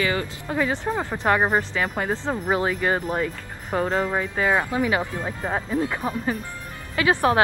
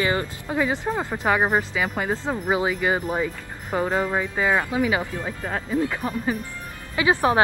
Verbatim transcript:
Cute. Okay, just from a photographer's standpoint, this is a really good like photo right there. Let me know if you like that in the comments. I just saw that